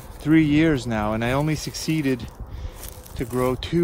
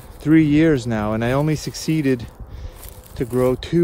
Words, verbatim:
three years now, and I only succeeded to grow two